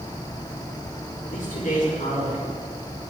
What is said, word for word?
These two days of holiday.